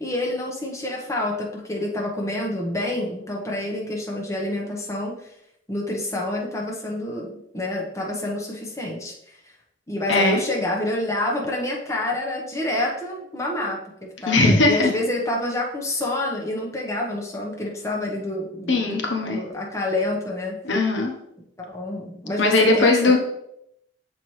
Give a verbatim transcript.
E ele não sentia falta, porque ele estava comendo bem, então para ele, em questão de alimentação, nutrição, ele estava sendo, né, estava sendo o suficiente. E, mas aí eu É. chegava, ele olhava pra minha cara, era direto mamar, porque ele tava, e às vezes ele tava já com sono e não pegava no sono, porque ele precisava ali do, Sim, do, comer. do acalento, né? Aham. Então, mas Mas aí você tem depois essa. do